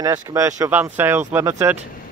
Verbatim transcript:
Commercial Van Sales Limited.